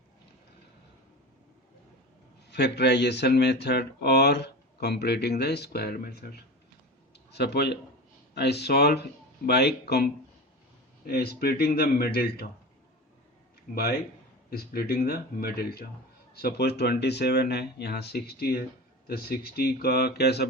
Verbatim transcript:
factorization method or completing the square method. Suppose I solve by com uh, splitting the middle term. By splitting the middle term. Suppose twenty-seven है, यहाँ sixty है, तो sixty का क्या सब